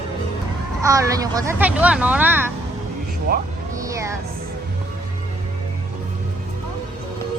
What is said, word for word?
ờ là nhiều có thay đũa nó nè. Yes.